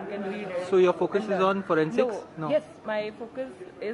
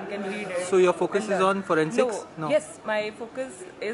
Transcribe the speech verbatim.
Can read it. So your focus is on forensics? No. no. Yes, my focus is